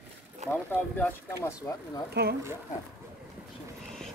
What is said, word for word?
Mahmut abi bir açıklaması var. Ünal. Tamam. Ha.